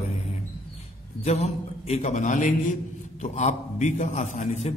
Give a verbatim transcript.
रहे हैं। जब हम ए का बना लेंगे तो आप बी का आसानी से